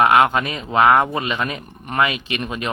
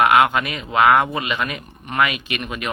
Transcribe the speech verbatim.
เอาคราวนี้ว้าวุ่นเลยคราวนี้ไม่กินคนเดียว